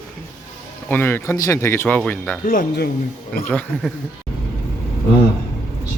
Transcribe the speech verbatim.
오늘 컨디션 되게 좋아 보인다. 별로 안 좋아 오늘. 안 좋아? 아,